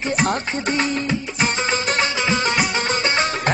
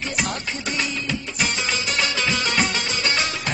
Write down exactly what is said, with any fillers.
आख दी